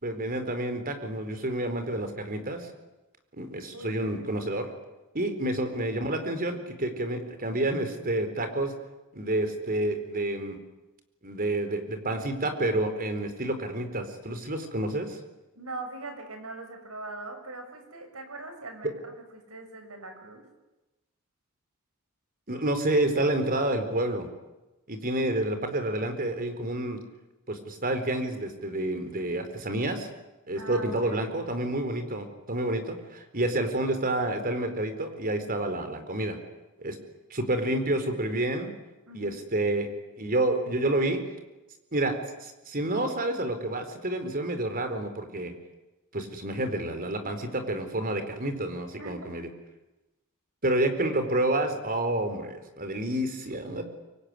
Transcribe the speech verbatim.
ve- vendían también tacos, ¿no? Yo soy muy amante de las carnitas, mm, es- soy un conocedor, y me, so- me llamó la atención que, que, que, me- que habían este, tacos de, este, de, de, de, de pancita, pero en estilo carnitas. ¿Tú los, sí los conoces? No, fíjate que no los he probado, pero fuiste, ¿te acuerdas si al mercado que fuiste es el de la Cruz? No, no sé, está a la entrada del pueblo y tiene desde la parte de adelante hay como un, pues, pues está el tianguis de, este, de, de artesanías, es todo Ah, pintado de ok. blanco, está muy, muy bonito, está muy bonito. Y hacia el fondo está, está el mercadito y ahí estaba la, la comida. Es súper limpio, súper bien y, Ujú. este, y yo, yo, yo lo vi. Mira, s- si no sabes a lo que vas, sí te ve, se ve medio raro, ¿no? Porque, pues, pues imagínate la, la, la pancita, pero en forma de carnitas, ¿no? Así como que medio. Pero ya que lo pruebas, oh, hombre, es una delicia, una